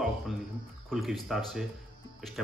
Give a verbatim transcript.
open खुल के विस्तार से